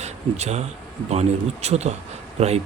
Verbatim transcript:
যা বানের উচ্চতা প্রায়